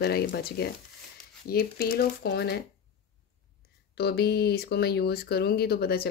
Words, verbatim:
मेरा ये बच गया। ये पील ऑफ कौन है, तो अभी इसको मैं यूज़ करूँगी तो पता चल